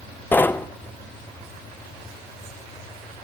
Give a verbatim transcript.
(no speech)